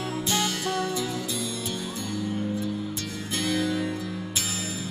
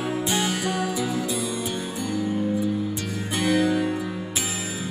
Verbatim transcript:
(no speech)